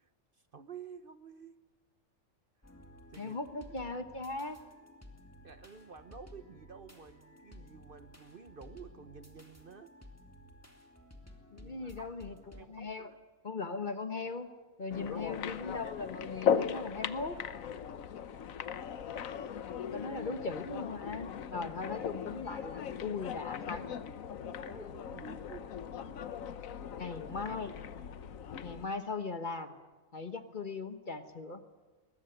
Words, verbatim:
Không biết, không biết. Mày hút nó chào cha. Dạ, bạn đâu biết gì đâu mà cái gì mà quyến rũ rồi còn nhìn nhìn nữa. Cái gì đâu thì con heo, con lợn là con heo, rồi nhìn theo cái đâu là nhìn là hai phút. Tao nói là đúng chữ không hả? Rồi thôi nói chung đứng lại tôi đã phạt. Ngày mai, ngày mai sau giờ làm hãy dắt cô đi uống trà sữa.